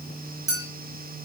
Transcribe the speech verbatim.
(no speech)